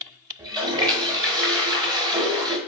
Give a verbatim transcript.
(no speech)